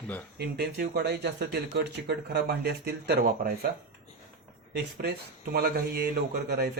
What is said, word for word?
Intensive कढाई जास्त तेलकट चिकट खराब भांडी असतील तर वापरायचा. एक्सप्रेस तुम्हाला घाई आहे, लवकर करायचं